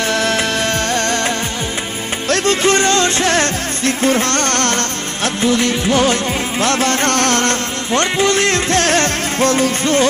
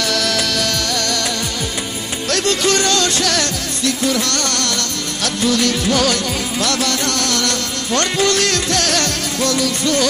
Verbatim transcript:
Oi bucuroșe, sicurana, a tu din voi, babanana, for pulite, volunțo.